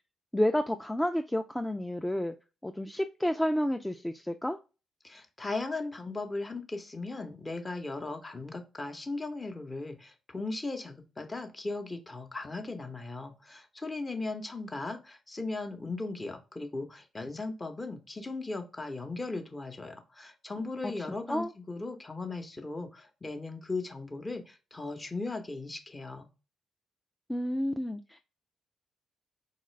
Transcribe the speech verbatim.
뇌가 더 강하게 기억하는 이유를 어 좀 쉽게 설명해 줄 수 있을까? 다양한 방법을 함께 쓰면 뇌가 여러 감각과 신경회로를 동시에 자극받아 기억이 더 강하게 남아요. 소리 내면 청각, 쓰면 운동기억, 그리고 연상법은 기존 기억과 연결을 도와줘요. 아 정보를 여러 진짜? 방식으로 경험할수록 뇌는 그 정보를 더 중요하게 인식해요. 음.